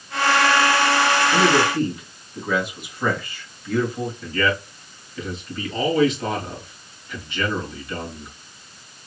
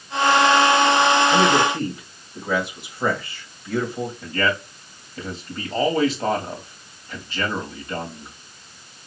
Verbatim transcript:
Under their feet, the grass was fresh, beautiful, And yet it is to be always thought of, and generally done.